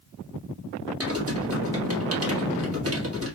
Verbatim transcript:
(no speech)